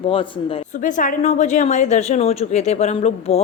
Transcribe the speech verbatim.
बहुत सुंदर है। सुबह साढ़े नौ बजे हमारे दर्शन हो चुके थे, पर हम लोग बहुत